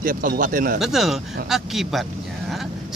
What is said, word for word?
tiap kabupaten. Betul. Akibatnya